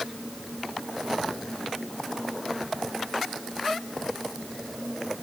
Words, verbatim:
(no speech)